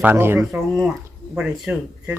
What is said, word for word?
ฟันเห็นสองงวดบ่ได้ซื้อ